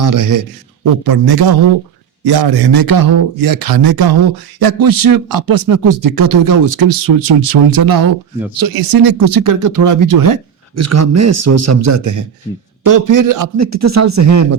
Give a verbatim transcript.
रहे, वो पढ़ने का हो या रहने का हो या खाने का हो या कुछ आपस में कुछ दिक्कत होगा उसके भी सुलझना हो। सो इसीलिए कुछ करके थोड़ा भी जो है इसको हमने समझाते हैं। तो फिर आपने कितने साल से हैं?